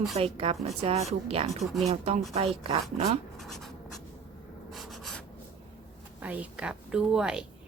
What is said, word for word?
ไปกลับนะจ๊ะทุกอย่างทุกแนวต้องไปกลับเนาะไปกลับด้วย